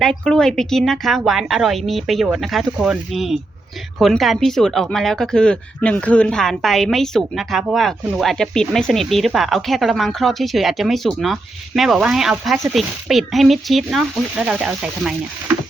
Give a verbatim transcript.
ได้กล้วยไปกินนะคะหวานอร่อยมีประโยชน์นะคะทุกคนนี่ผลการพิสูจน์ออกมาแล้วก็คือหนึ่งคืนผ่านไปไม่สุกนะคะเพราะว่าคุณหนูอาจจะปิดไม่สนิทดีหรือเปล่าเอาแค่กระมังครอบเฉยๆอาจจะไม่สุกเนาะแม่บอกว่าให้เอาพลาสติกปิดให้มิดชิดเนาะแล้วเราจะเอาใส่ทำไมเนี่ย